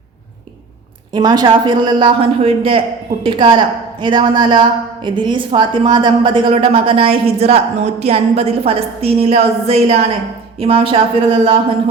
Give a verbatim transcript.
ഇമാം ഷാഫി റളിയല്ലാഹു അൻഹുവിൻ്റെ കുട്ടിക്കാലം ഏതാ വന്നാലാ ഇദ്രീസ് ഫാത്തിമ ദമ്പതികളുടെ മകനായ ഹിജ്റ നൂറ്റി അൻപതിൽ ഫലസ്തീനിലെ ഒസ്സയിലാണ് ഇമാം ഷാഫി റളിയല്ലാഹു അൻഹു